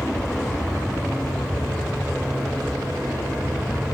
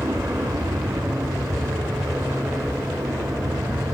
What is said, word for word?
(no speech)